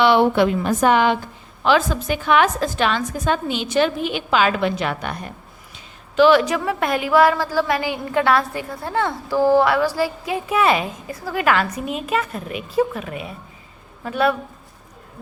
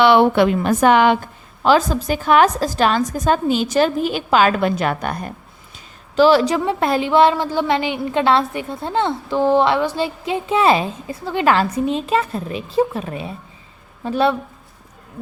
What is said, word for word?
कभी मजाक, और सबसे ख़ास इस डांस के साथ नेचर भी एक पार्ट बन जाता है। तो जब मैं पहली बार मतलब मैंने इनका डांस देखा था ना, तो आई वाज लाइक क्या क्या है इसमें, तो कोई डांस ही नहीं है, क्या कर रहे हैं, क्यों कर रहे हैं, मतलब